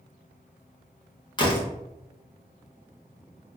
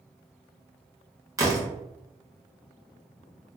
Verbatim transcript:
(no speech)